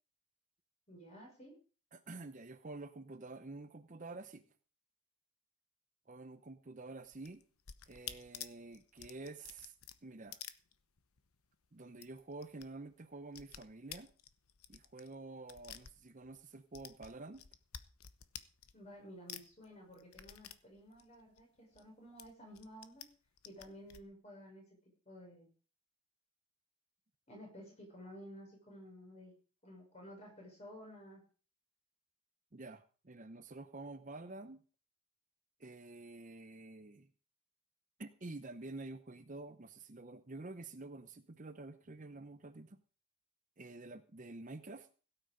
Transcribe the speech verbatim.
Ya, sí. Ya, yo juego en los computadores, en un computador así. Juego en un computador así, eh, que es, mira, donde yo juego, generalmente juego con mi familia y juego, no sé si conoces el juego Valorant. Va, mira, me suena porque tengo unas primas, la verdad, que son como de esa misma onda y también juegan ese tipo de, en específico, más bien así como de, como con otras personas. Ya, mira, nosotros jugamos Valorant, eh, y también hay un jueguito, no sé si lo conoces, yo creo que sí lo conocí porque la otra vez creo que hablamos un ratito, eh, de la- del Minecraft.